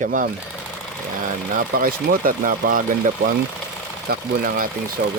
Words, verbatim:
siya, ma'am. Ayan, napaka-smooth at napakaganda po ang takbo ng ating Sogo